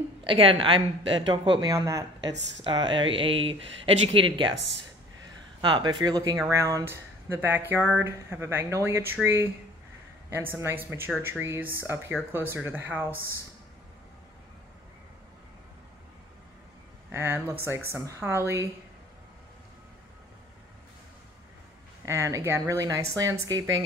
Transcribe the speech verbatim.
Again, I'm uh, don't quote me on that. It's uh, a, a educated guess. Uh, but if you're looking around the backyard, have a magnolia tree and some nice mature trees up here closer to the house. And looks like some holly. And again, really nice landscaping.